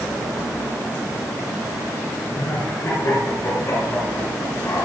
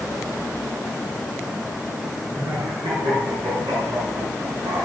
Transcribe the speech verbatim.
(no speech)